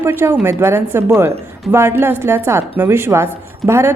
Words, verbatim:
भाजपच्या उमेदवारांचं बळ वाढलं असल्याचा आत्मविश्वास भारत